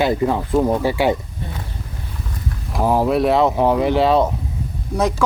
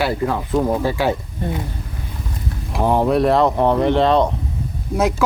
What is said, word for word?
ใกล้พี่น้องซูมเอาใกล้ๆห่อไว้แล้วห่อไว้แล้วใน